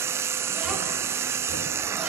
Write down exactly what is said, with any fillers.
(no speech)